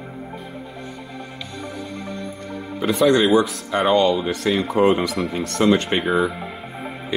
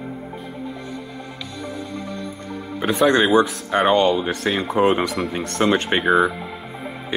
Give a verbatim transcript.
But the fact that it works at all with the same code on something so much bigger